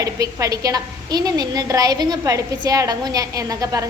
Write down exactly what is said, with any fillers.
പഠിപ്പി പഠിക്കണം ഇനി നിന്നെ ഡ്രൈവിംഗ് പഠിപ്പിച്ചേ അടങ്ങൂ ഞാൻ എന്നൊക്കെ പറഞ്ഞു.